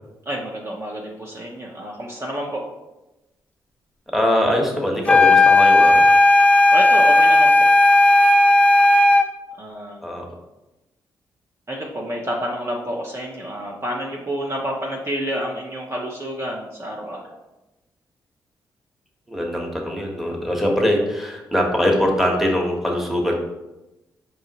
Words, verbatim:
Ay, magandang umaga din po sa inyo. Ah, kamusta naman po? Ah, ayos naman. Ikaw kamusta ka ngayong araw? Ah, ito okey naman po. Ah, Oo. ito po may itatanong lang po ako sa inyo. Ah, paano niyo po napapanatili ang inyong kalusugan sa araw-araw? Magandang tanong 'yan 'no. Ah, siyempre napakaimportante nung kalusugan